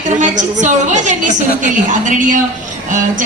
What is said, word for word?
कार्यक्रमाची चळवळ ज्यांनी सुरू केली आदरणीय